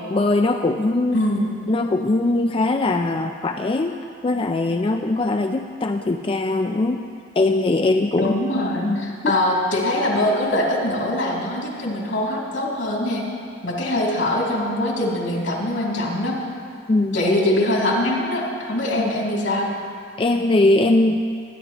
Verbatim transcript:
bơi nó cũng ừ. nó cũng khá là khỏe, với lại nó cũng có thể là giúp tăng chiều cao nữa. Em thì em cũng Đúng rồi. Ờ, chị thấy là bơi có lợi ích nữa là nó giúp cho mình hô hấp tốt hơn nè. Mà cái hơi thở trong quá trình mình luyện tập nó quan trọng lắm. ừ. Chị thì chị bị hơi thở ngắn đó. Không biết em em thì sao? Em thì em